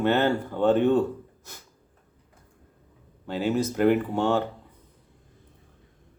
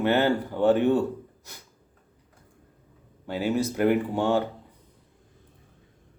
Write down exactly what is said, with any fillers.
Man, how are you? My name is Praveen Kumar.